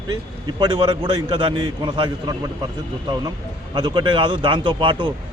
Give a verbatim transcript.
ఇప్పటి వరకు కూడా ఇంకా దాన్ని కొనసాగిస్తున్నటువంటి పరిస్థితి చూస్తూ ఉన్నాం. అదొకటే కాదు, దాంతోపాటు